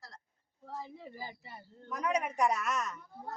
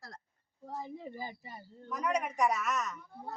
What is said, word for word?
మనోడు పెడతారా?